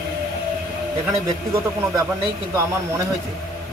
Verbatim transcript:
এখানে ব্যক্তিগত কোনো ব্যাপার নেই, কিন্তু আমার মনে হয়েছে